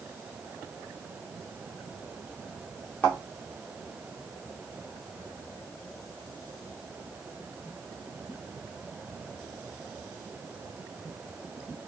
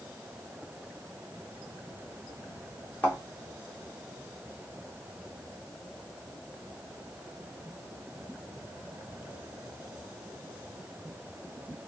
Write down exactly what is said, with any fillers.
(no speech)